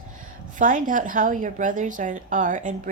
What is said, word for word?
Find out how your brothers are, are and bring